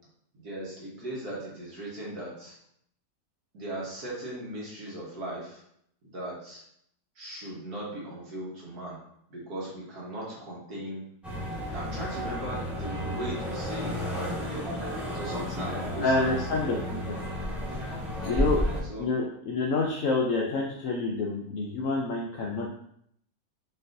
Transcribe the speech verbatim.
Yes, he claims that it is written that there are certain mysteries of life that should not be unveiled to man because we cannot contain. I'm trying to remember the way to say it, but it was something along those I lines. understand that. You know, you So know, in a nutshell, they are trying to tell you the the human mind cannot